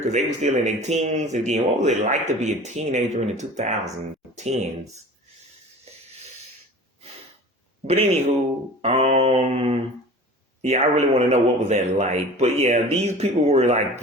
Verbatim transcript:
because they were still in their teens. Again, what was it like to be a teenager in the two thousand tens? But anywho, um, yeah, I really want to know what was that like. But yeah, these people were like